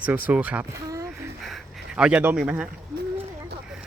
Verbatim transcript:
สู้ๆครับเอายาดมอีกไหมฮะ